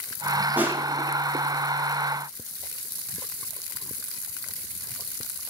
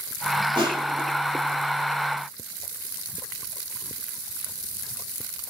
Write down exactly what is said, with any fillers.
(no speech)